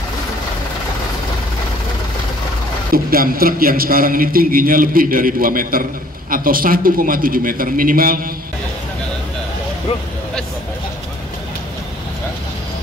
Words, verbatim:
Untuk dump truck yang sekarang ini tingginya lebih dari dua meter atau satu koma tujuh meter minimal. Bro.